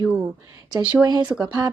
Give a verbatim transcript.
อยู่จะช่วยให้สุขภาพ